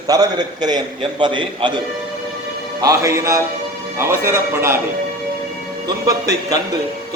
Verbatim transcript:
தரவிருக்கிறேன் என்பதே அது. ஆகையினால் அவசரப்படாதே. துன்பத்தை கண்டு